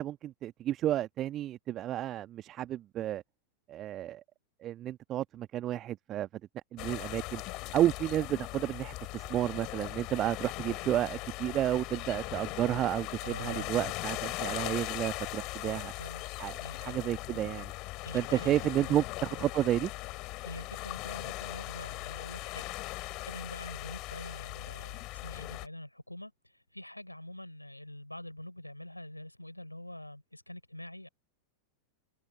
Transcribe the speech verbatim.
ممكن ت تجيب شُقق تاني تبقى بقى مش حابب آآ إن أنت تقعد في مكان واحد ف فتتنقل بين الأماكن، أو في ناس بتاخدها من ناحية استثمار مثلًا، إن أنت بقى تروح تجيب شُقق كتيرة وتبدأ تأجرها أو تسيبها للوقت عشان سعرها يغلى فتروح تبيعها، ح حاجة زي كده يعني. فأنت شايف إن أنت ممكن تاخد خطوة زي دي؟ بعيدًا عن الحكومة، في حاجة عمومًا ال بعض البنوك بتعملها زي اسمه إيه ده، اللي هو إسكان اجتماعي